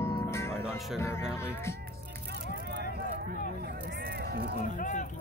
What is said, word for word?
Light on sugar, apparently. Mm-mm.